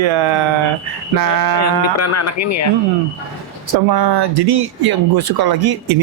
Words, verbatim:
Ya, nah yang diperan anak ini ya. Mm-mm. Sama jadi yang gue suka lagi ini